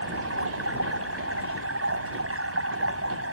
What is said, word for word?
(no speech)